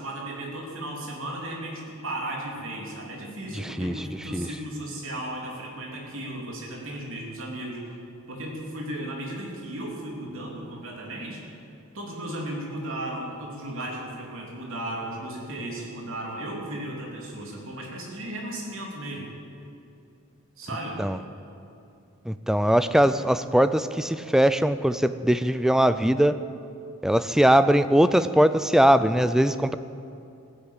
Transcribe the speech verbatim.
beber todo final de semana, de repente tu parar de vez, sabe? É difícil. Difícil, o teu difícil. ciclo social ainda frequenta aquilo, você ainda tem os mesmos amigos. Porque tu fui ver, na medida que eu fui mudando completamente, todos os meus amigos mudaram, todos os lugares que eu frequento mudaram, os meus interesses mudaram, eu virei outra pessoa, sacou? Uma espécie de renascimento mesmo, sabe? Então, então eu acho que as, as portas que se fecham quando você deixa de viver uma vida, elas se abrem, outras portas se abrem, né? Às vezes